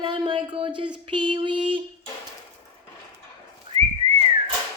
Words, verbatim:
Hello, my gorgeous Pee-wee.